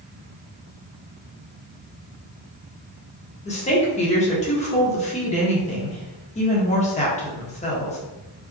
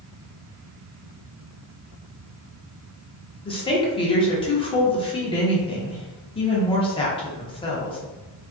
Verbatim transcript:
The snake feeders are too full to feed anything, even more sap to themselves.